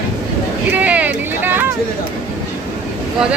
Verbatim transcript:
কিরে নিলি না?